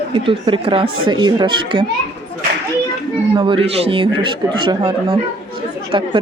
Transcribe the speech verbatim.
І тут прикраси, іграшки. Новорічні іграшки, дуже гарно. Так